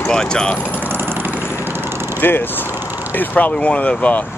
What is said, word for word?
But uh, this is probably one of the uh,